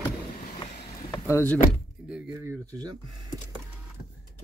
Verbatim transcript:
Aracı bir ileri geri yürüteceğim.